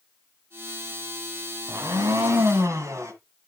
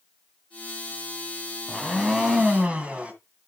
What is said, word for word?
(no speech)